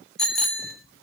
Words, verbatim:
(no speech)